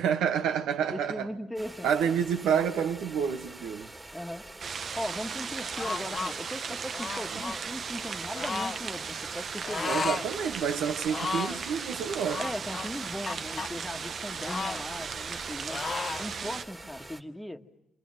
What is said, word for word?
Esse filme é muito interessante. A Denise Fraga tá muito boa nesse filme. Aham. Uhum. Ó, vamos pro terceiro agora. Eu tô assim, pô, tem um filme que não tem nada a ver com o outro. Você pode ter é, exatamente, mas são cinco filmes que você gosta. É, são filmes bons, né? Você já viu também lá, não sei. Mas um próximo, cara, que eu diria...